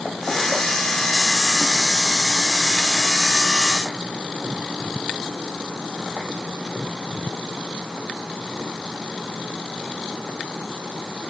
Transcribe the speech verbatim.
(no speech)